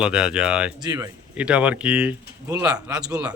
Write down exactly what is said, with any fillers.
দেওয়া যায়। জি ভাই। এটা আবার কি? গোল্লা, রাজগোল্লা।